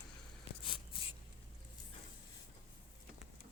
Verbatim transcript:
(no speech)